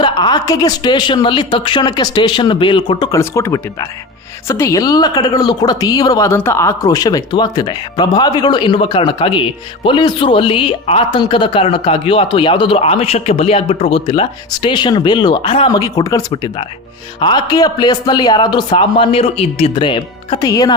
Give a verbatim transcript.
ಆಕೆಗೆ ಸ್ಟೇಷನ್ನಲ್ಲಿ ತಕ್ಷಣಕ್ಕೆ station bail ಕೊಟ್ಟು ಕಳಿಸ್ಕೊಟ್ಟು ಬಿಟ್ಟಿದ್ದಾರೆ. ಸದ್ಯ ಎಲ್ಲ ಕಡೆಗಳಲ್ಲೂ ಕೂಡ ತೀವ್ರವಾದಂಥ ಆಕ್ರೋಶ ವ್ಯಕ್ತವಾಗ್ತಿದೆ. ಪ್ರಭಾವಿಗಳು ಎನ್ನುವ ಕಾರಣಕ್ಕಾಗಿ ಪೊಲೀಸರು ಅಲ್ಲಿ ಆತಂಕದ ಕಾರಣಕ್ಕಾಗಿಯೋ ಅಥವಾ ಯಾವುದಾದ್ರೂ ಆಮಿಷಕ್ಕೆ ಬಲಿಯಾಗ್ಬಿಟ್ರೋ ಗೊತ್ತಿಲ್ಲ, ಸ್ಟೇಷನ್ ಬೇಲ್ ಆರಾಮಾಗಿ ಕೊಟ್ಟು ಕಳಿಸ್ಬಿಟ್ಟಿದ್ದಾರೆ. ಆಕೆಯ ಪ್ಲೇಸ್ನಲ್ಲಿ ಯಾರಾದರೂ ಸಾಮಾನ್ಯರು ಇದ್ದಿದ್ರೆ ಕತೆ ಏನಾಗ